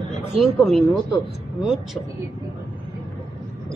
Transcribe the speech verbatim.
Cinco minutos, mucho.